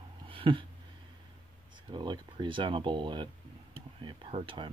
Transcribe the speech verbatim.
It's gotta look presentable at a part-time